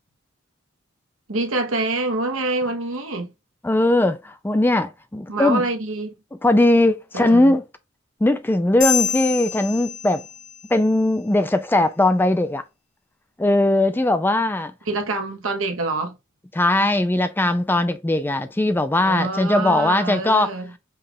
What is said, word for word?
ดีจ่าแจงว่าไงวันนี้เออวันเนี้ยก็เมาอะไรดีพอดีฉันนึกถึงเรื่องที่ฉันแบบเป็นเด็กแสบๆตอนวัยเด็กอ่ะเออที่แบบว่าวีรกรรมตอนเด็กกันเหรอใช่วีรกรรมตอนเด็กๆอ่ะที่แบบว่าอ๋อฉันจะบอกว่าฉันก็เออ